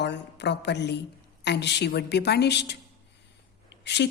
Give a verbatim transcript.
properly and she would be punished. She